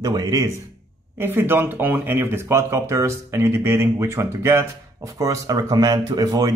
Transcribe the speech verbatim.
the way it is. If you don't own any of these quadcopters and you're debating which one to get, of course I recommend to avoid